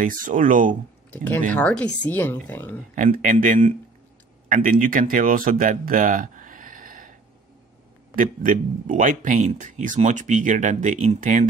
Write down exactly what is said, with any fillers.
so low. They can then, hardly see anything. And and then and then you can tell also that the the the white paint is much bigger than the intended